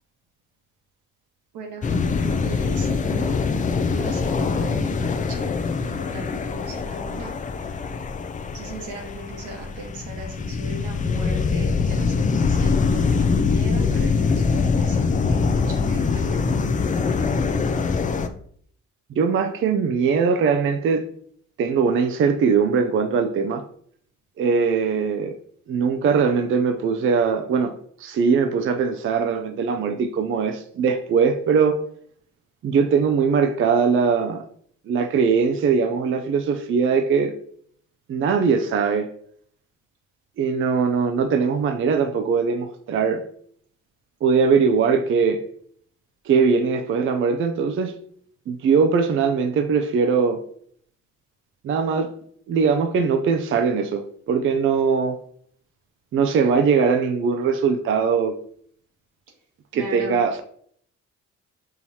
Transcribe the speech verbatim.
When a family is together, it must be very chévere para nosotros, ¿no? No sé si se han puesto a pensar así sobre la muerte de las personas que vivieron, para nosotros es mucho mejor. Yo más que miedo realmente tengo una incertidumbre en cuanto al tema. Eh, nunca realmente me puse a, bueno, sí me puse a pensar realmente en la muerte y cómo es después, pero yo tengo muy marcada la, la creencia, digamos, la filosofía de que nadie sabe y no, no, no tenemos manera tampoco de demostrar o de averiguar qué, qué viene después de la muerte. Entonces, yo personalmente prefiero nada más, digamos que no pensar en eso, porque no, no se va a llegar a ningún resultado que Claro, tenga.